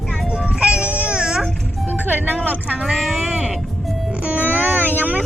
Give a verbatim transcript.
แค่นี้เหรอเพิ่งเคยนั่งรถครั้งแรกยังไม่